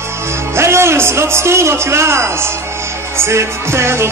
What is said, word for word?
Hey jongens, dat stoel dat glaas. Zit tijd op